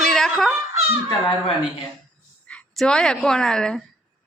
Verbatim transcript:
રાખો લારવાની હે જોયે કોણ હાલે